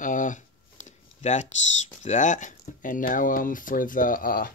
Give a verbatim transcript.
uh, that's that. And now um, for the uh,